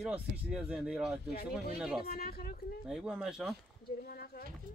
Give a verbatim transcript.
راستیش دیگه زنده راحت داشته باید این راست. جریمه نخرا کنه؟ نه ایبو همشان؟ جریمه نخرا کنه؟